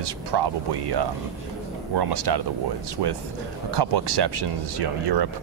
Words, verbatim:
is probably um, we're almost out of the woods, with a couple exceptions. You know, Europe